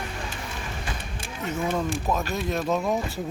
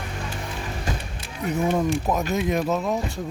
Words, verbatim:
이거는 꽈배기에다가 지금